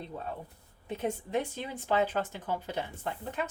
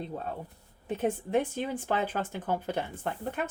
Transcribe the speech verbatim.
well, because this you inspire trust and confidence. Like, look how